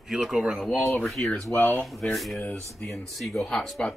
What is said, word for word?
If you look over on the wall over here as well, there is the Inseego hotspot